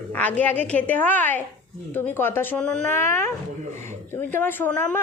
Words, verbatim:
আগে আগে খেতে হয়। তুমি কথা শোনো না, তুমি তোমার সোনা মা।